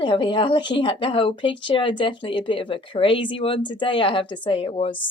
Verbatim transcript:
There we are looking at the whole picture. Definitely a bit of a crazy one today, I have to say it was